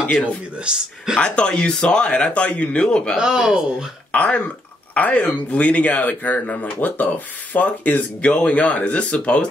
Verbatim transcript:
You told me this. I thought you saw it. I thought you knew about no. this. I'm, I am leaning out of the curtain. I'm like, what the fuck is going on? Is this supposed